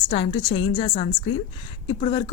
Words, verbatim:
It's time to change our sunscreen. ఇప్పుడు వరకు